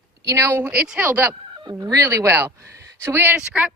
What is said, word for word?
you know, it's held up really well. So we had to scrap